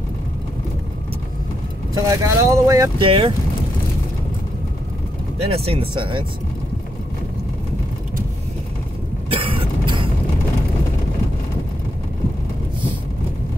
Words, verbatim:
Till I got all the way up there. Then I seen the signs.